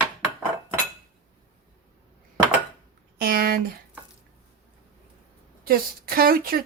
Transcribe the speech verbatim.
And just coat your